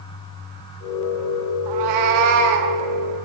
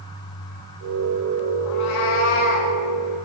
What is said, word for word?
(no speech)